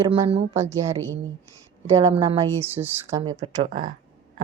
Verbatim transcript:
firman-Mu pagi hari ini. Di dalam nama Yesus kami berdoa.